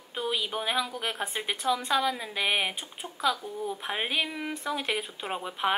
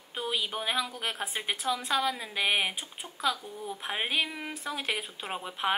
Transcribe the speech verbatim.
또 이번에 한국에 갔을 때 처음 사봤는데 촉촉하고 발림성이 되게 좋더라고요.